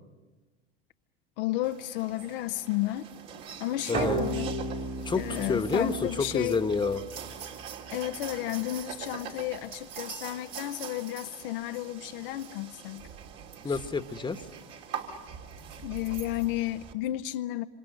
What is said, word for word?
Olur, güzel olabilir aslında. Ama şey evet. olur. Çok tutuyor biliyor musun? Çok şey... izleniyor. Evet evet, yani dümdüz çantayı açıp göstermektense böyle biraz senaryolu bir şeyler mi katsak? Nasıl yapacağız? Ee, yani gün içinde